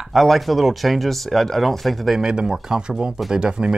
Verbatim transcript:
I like the little changes. I, I don't think that they made them more comfortable, but they definitely made